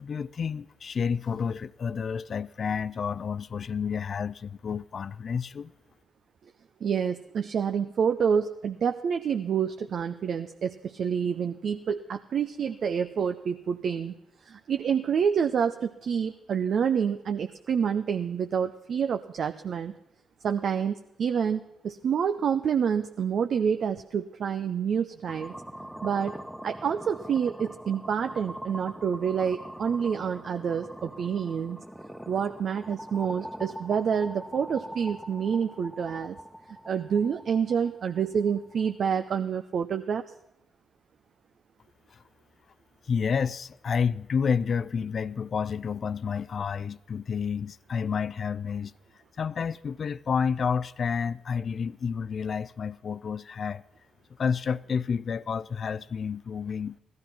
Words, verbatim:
Do you think sharing photos with others, like friends or on social media, helps improve confidence too? Yes, uh, sharing photos definitely boost confidence, especially when people appreciate the effort we put in. It encourages us to keep uh, learning and experimenting without fear of judgment. Sometimes, even the small compliments motivate us to try new styles. But I also feel it's important not to rely only on others' opinions. What matters most is whether the photos feels meaningful to us. Uh, do you enjoy uh, receiving feedback on your photographs? Yes, I do enjoy feedback because it opens my eyes to things I might have missed. Sometimes people point out strength I didn't even realize my photos had. So constructive feedback also helps me improving